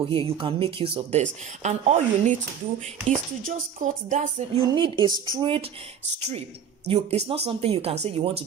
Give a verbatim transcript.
here, you can make use of this. And all you need to do is to just cut that. You need a straight strip. You, it's not something you can say you want to